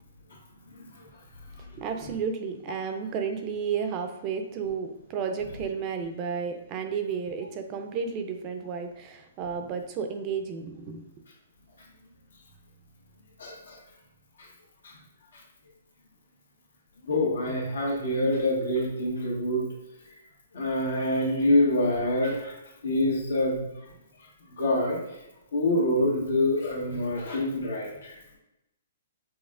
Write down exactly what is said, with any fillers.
Absolutely. I'm currently halfway through Project Hail Mary by Andy Weir. It's a completely different vibe, uh, but so engaging. Oh, I have heard a great thing about uh, Andy Weir. He is a guy who wrote the uh, Martin, right?